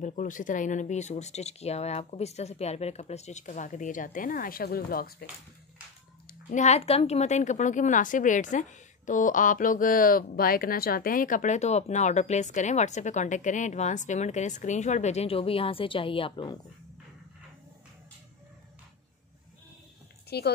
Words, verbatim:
बिल्कुल उसी तरह इन्होंने भी ये सूट स्टिच किया हुआ है। आपको भी इस तरह से प्यारे प्यारे कपड़े स्टिच करवा के दिए जाते हैं ना आयशा गुल व्लॉग्स पे। निहायत कम कीमत है इन कपड़ों की, मुनासिब रेट्स हैं। तो आप लोग बाय करना चाहते हैं ये कपड़े तो अपना ऑर्डर प्लेस करें, व्हाट्सएप पे कांटेक्ट करें, एडवांस पेमेंट करें, स्क्रीनशॉट भेजें जो भी यहाँ से चाहिए आप लोगों को। ठीक हो